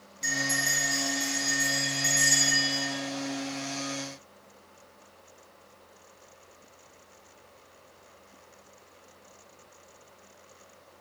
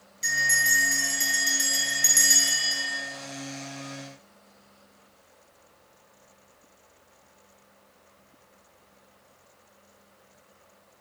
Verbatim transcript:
(no speech)